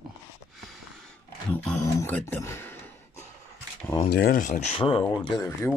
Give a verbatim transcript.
Oh, good them. Well, the other side, sure, we'll get it if you